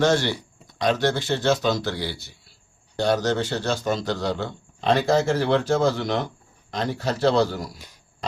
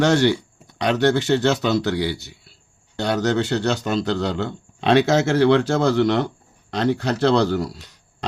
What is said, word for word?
अंदाजे अर्ध्यापेक्षा जास्त अंतर घ्यायचे। अर्ध्यापेक्षा जास्त अंतर झालं आणि काय करायचं, वरच्या बाजूनं आणि खालच्या बाजूनं